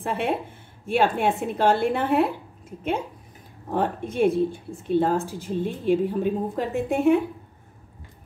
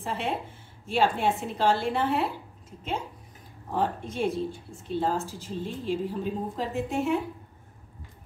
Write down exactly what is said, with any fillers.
ऐसा है, ये आपने ऐसे निकाल लेना है, ठीक है। और ये जी इसकी लास्ट झिल्ली, ये भी हम रिमूव कर देते हैं।